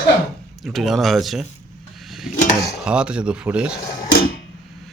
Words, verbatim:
রুটি রান্না হয়েছে, ভাত আছে দুপুরের।